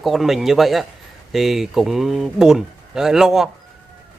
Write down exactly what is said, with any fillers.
con mình như vậy á thì cũng buồn, đấy, lo